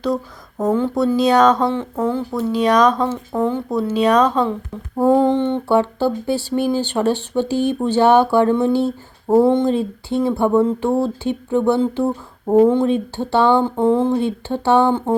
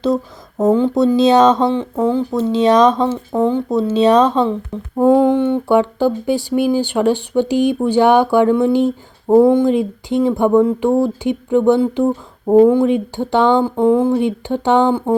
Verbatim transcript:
ওং পুণ্যাহং ওং পুণ্যাহং ওং পুণ্যাহং। ওং কর্তব্যেস্মিন সরস্বতী পূজা কর্মণি ওং ঋদ্ধিং ভবন্তু ধিপ্রবন্তু ওং ঋদ্ধতাম ওং ঋদ্ধতাম।